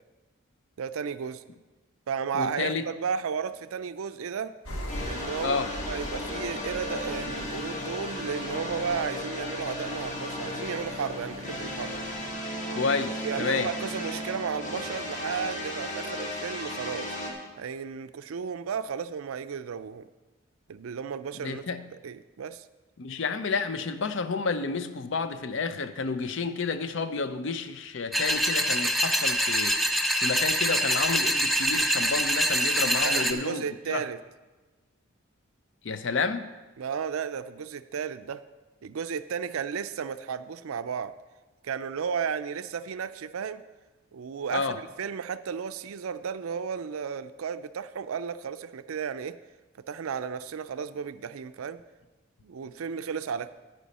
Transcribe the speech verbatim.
ده تاني جزء. فمع هيحصل والتالت. بقى حوارات في تاني جزء ده، ان هو اه. هيبقى فيه إرادة الجنود دول، لان هما بقى عايزين يعملوا عداء مع البشر، عايزين يعملوا حرب، يعني بيحبوا الحرب، كويس ويعملوا بقى تمام. كذا مشكلة مع البشر لحد ما في آخر الفيلم خلاص هينكشوهم بقى، خلاص هما هيجوا يضربوهم، اللي هما البشر الناس بتا... الباقية بس. مش يا عم، لا مش البشر هم اللي مسكوا في بعض في الاخر، كانوا جيشين كده، جيش ابيض وجيش تاني كده، كان متحصل في في مكان كده، وكان معاهم الابن الكبير الشمبانزي ده، كان بيضرب معاهم ده في ويقول الجزء لهم صح. التالت. يا سلام. اه ده ده في الجزء التالت ده. الجزء التاني كان لسه ما تحاربوش مع بعض، كانوا اللي هو يعني لسه في نكش فاهم. واخر اه. الفيلم حتى اللي هو سيزر ده اللي هو ال- القائد بتاعهم قال لك خلاص احنا كده يعني ايه، فتحنا على نفسنا خلاص باب الجحيم فاهم. والفيلم خلص على